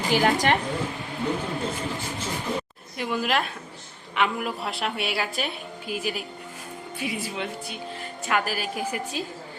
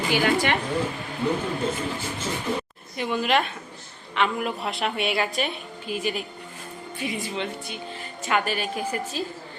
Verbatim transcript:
তেল আচার। এই বন্ধুরা আমগুলো ঘষা হয়ে গেছে, ফ্রিজে ফ্রিজ বলছি ছাদে রেখে এসেছি।